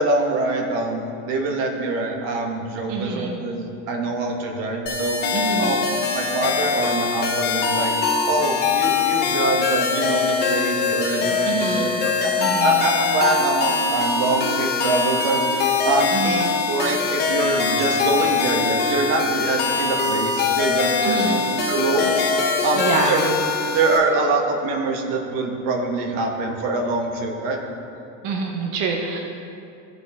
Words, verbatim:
Along right, um, they will let me ride. Um, drove as long Mm-hmm. as I know how to drive. So, um, Mm-hmm. my father or my uncle is like, "Oh, you you drive because you know the place. You already been here." So yeah, I, Mm-hmm. I'm a fan of um long trip travel because um Mm-hmm. he like if you're just going there, yeah, you're not just in the place. You're just in Mm-hmm. the road. Um, there Yeah. there are a lot of memories that will probably happen for a long trip, right? Mm-hmm. True.